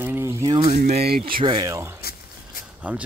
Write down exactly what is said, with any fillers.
Any human-made trail. I'm just